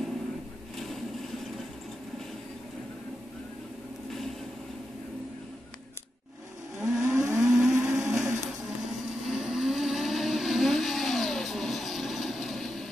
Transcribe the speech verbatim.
(no speech)